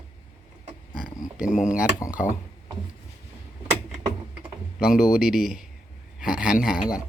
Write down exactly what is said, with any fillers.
เป็นมุมงัดของเขาลองดูดีๆหันหาก่อน